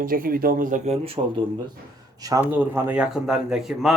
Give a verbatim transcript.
Önceki videomuzda görmüş olduğumuz Şanlıurfa'nın yakınlarındaki